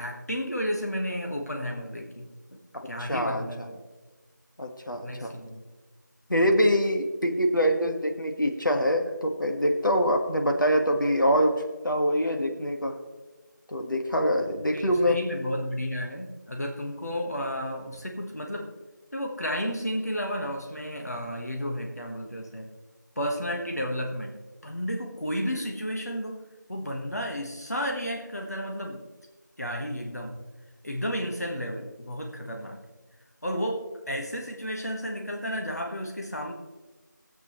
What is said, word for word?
Acting की वजह से मैंने ओपेनहाइमर देखी। क्या ही अच्छा बंदा अच्छा है, अच्छा अच्छा। Next level. मेरे भी पीकी ब्लाइंडर्स देखने की इच्छा है, तो मैं देखता हूँ। आपने बताया तो अभी और उत्सुकता हो रही है देखने का, तो देखा देख नहीं लूंगा। सही में बहुत बढ़िया है। अगर तुमको आ, उससे कुछ मतलब देखो क्राइम सीन के अलावा ना उसमें आ, ये जो है क्या बोलते हैं उसे पर्सनालिटी डेवलपमेंट। बंदे को कोई भी सिचुएशन दो वो बंदा ऐसा रिएक्ट करता है मतलब क्या ही एकदम एकदम इंसेंट लेवल बहुत खतरनाक है। और वो ऐसे सिचुएशन से निकलता है ना जहाँ पे उसके सामने